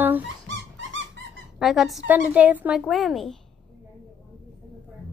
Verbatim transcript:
I got to spend a day with my Grammy.